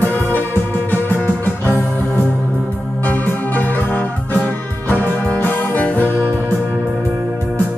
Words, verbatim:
(no speech)